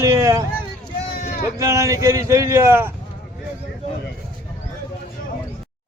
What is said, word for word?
બગદાણાની કેરી જોઈ લ્યો.